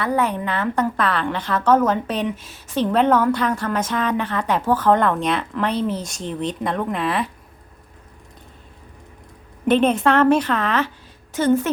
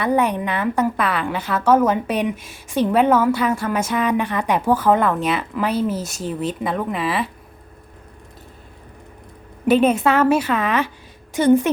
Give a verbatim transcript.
แหล่งน้ำต่างๆนะคะก็ล้วนเป็นสิ่งแวดล้อมทางธรรมชาตินะคะแต่พวกเขาเหล่านี้ไม่มีชีวิตนะลูกนะเด็กๆทราบไหมคะถึงสิ่ง